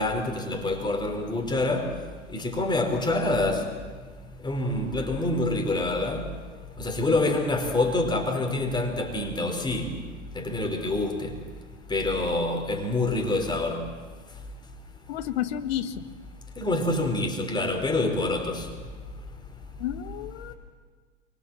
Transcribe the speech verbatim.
se le puede cortar con cuchara y se come a cucharadas. Es un plato muy muy rico, la verdad. O sea, si vos lo ves en una foto, capaz no tiene tanta pinta, o sí, depende de lo que te guste, pero es muy rico de sabor. Como si fuese un guiso. Es como si fuese un guiso, claro, pero de porotos.